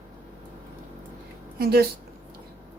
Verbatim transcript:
And just